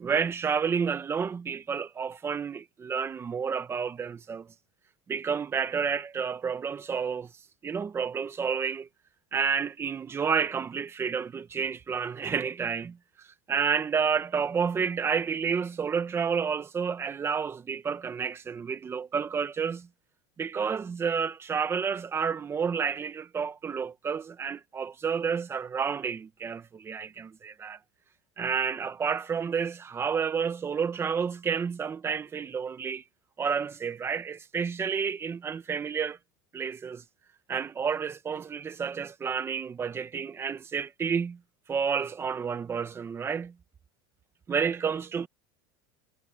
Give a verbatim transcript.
When traveling alone, people often learn more about themselves, become better at uh, problem solves, you know, problem solving, and enjoy complete freedom to change plan anytime. And uh, top of it, I believe solo travel also allows deeper connection with local cultures because uh, travelers are more likely to talk to locals and observe their surrounding carefully. I can say that. And apart from this, however, solo travels can sometimes feel lonely or unsafe, right? Especially in unfamiliar places, and all responsibilities such as planning, budgeting, and safety falls on one person, right? When it comes to